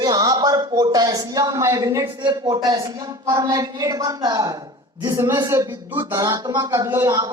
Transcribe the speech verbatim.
यहाँ पर potassium magnet से पोटेशियम परमैग्नेट बन रहा है, जिसमें से विद्युत धनात्मक अवयव यहाँ पर